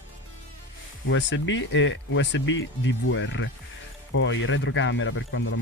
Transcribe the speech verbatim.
U S B e U S B D V R. Poi retrocamera per quando la